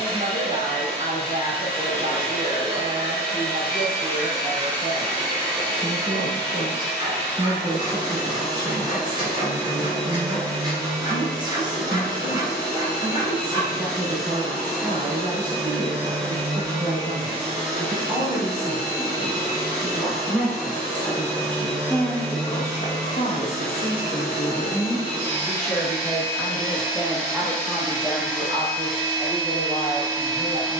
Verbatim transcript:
His mother died on Jack at birth last year, and he had lived here ever since. Thank you, of course. My birth certificate and death certificate are in book. I'm suspecting. That's exactly the day I fell right here in Oklahoma. I could already see the black manta starting to expand, the little flies who seem to be breathing in. Be sure, because I'm going to send Abercrombie down here office every little while to clean up